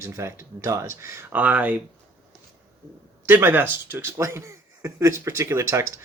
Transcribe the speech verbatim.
in fact, does. I did my best to explain this particular text